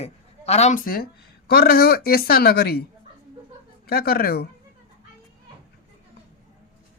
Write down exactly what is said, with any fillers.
आराम से कर रहे हो ऐसा नगरी, क्या कर रहे हो?